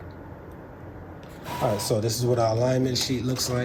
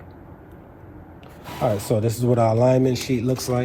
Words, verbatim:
All right, so this is what our alignment sheet looks like.